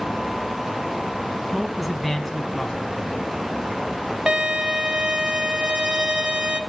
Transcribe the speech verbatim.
Smoke is advancing across the room.